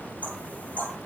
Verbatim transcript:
(no speech)